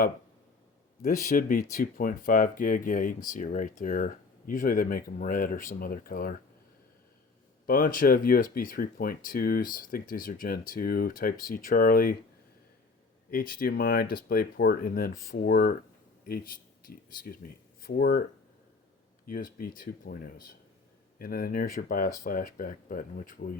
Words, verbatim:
Uh, this should be two point five gig. Yeah, you can see it right there. Usually they make them red or some other color. Bunch of U S B three point twos. I think these are Gen two. Type-C Charlie. H D M I display port, and then four H D, excuse me, four U S B two point ohs. And then there's your BIOS flashback button, which we'll